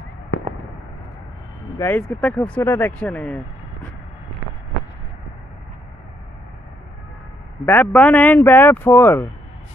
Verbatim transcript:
Guys कितना खूबसूरत action है ये। Bap one and bap four.